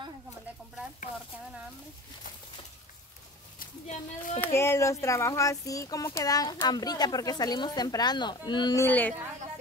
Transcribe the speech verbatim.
Que mandé a comprar porque andan hambre. Ya me duele. Es que los trabajos así como que dan hambrita porque salimos temprano. Ni les...